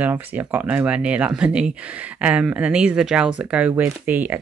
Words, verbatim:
And obviously I've got nowhere near that many. Um, and then these are the gels that go with the